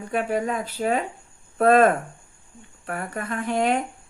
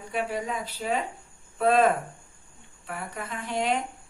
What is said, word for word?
का पहला अक्षर प। प कहाँ है?